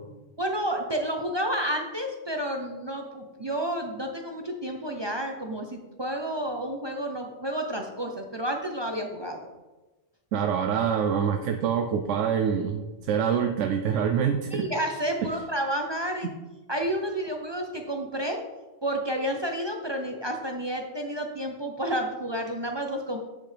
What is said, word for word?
Bueno, te, lo jugaba antes, pero no, yo no tengo mucho tiempo ya, como si juego un juego, no juego otras cosas, pero antes lo había jugado. Claro, ahora más que todo ocupada en ser adulta, Sí, literalmente. ya sé, puro trabajar. y- Hay unos videojuegos que compré porque habían salido, pero ni- hasta ni he tenido tiempo para jugarlos, nada más los compré.